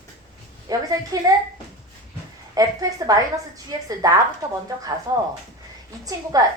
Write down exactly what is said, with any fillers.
여기서의 키는 에프엑스 마이너스 지엑스 나부터 먼저 가서 이 친구가